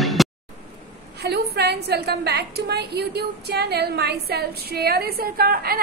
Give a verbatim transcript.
Hello friends, welcome back to my YouTube channel. Myself Shreya Desarkar and